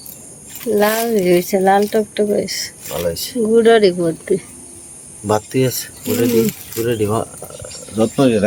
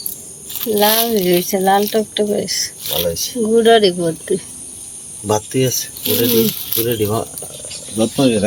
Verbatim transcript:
লাল হয়েছে, লাল টকটক হয়েছে, ভালো হয়েছে। গুড়ারি ভর্তি বাতি আছে, গুড়ে দি গুড়ে দি যত্ন